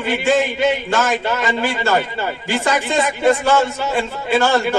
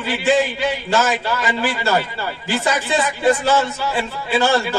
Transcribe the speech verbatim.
every day, night and midnight. Be success Islam's enhanced.